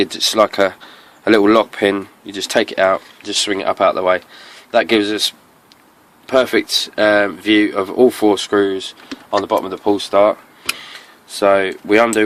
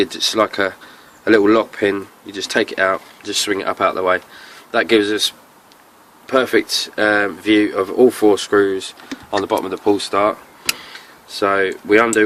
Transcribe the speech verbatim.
It's like a, a little lock pin. You just take it out, just swing it up out of the way. That gives us perfect um, view of all four screws on the bottom of the pull start. So we undo